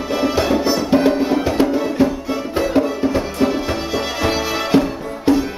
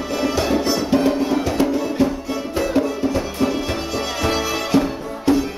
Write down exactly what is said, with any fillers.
(no speech)